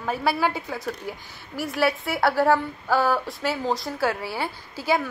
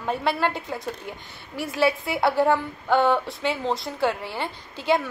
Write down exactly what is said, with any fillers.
हमारी magnetic flux होती है। मींस लेट्स से अगर हम uh, उसमें मोशन कर रहे हैं, ठीक है,